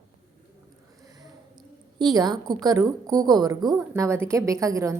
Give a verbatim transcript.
ಈಗ ಕುಕ್ಕರು ಕೂಗೋವರೆಗೂ ನಾವು ಅದಕ್ಕೆ ಬೇಕಾಗಿರೋಂಥ